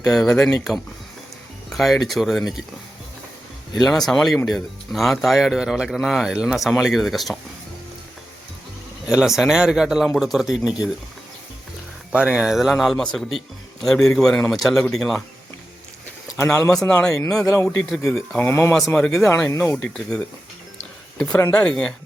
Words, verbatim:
விதை நீக்கம் காயடிச்சு வருது இன்றைக்கி. இல்லைன்னா சமாளிக்க முடியாது. நான் தாயாடு வேறு வளர்க்குறேன்னா இல்லைன்னா சமாளிக்கிறது கஷ்டம். எல்லாம் செனையாறு காட்டெல்லாம் போட்டு துரத்திட்டு நிற்கிது பாருங்கள். இதெல்லாம் நாலு மாத குட்டி எப்படி இருக்குது பாருங்கள் நம்ம செல்ல குட்டிங்களாம். நாலு மாதம் தான், ஆனால் இன்னும் இதெல்லாம் ஊட்டிகிட்டு இருக்குது. அவங்க அம்மா மாதமாக இருக்குது, ஆனால் இன்னும் ஊட்டிகிட்டு இருக்குது. டிஃப்ரெண்ட்டாக இருக்குங்க.